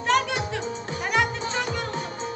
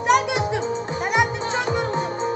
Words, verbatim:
Sen götür.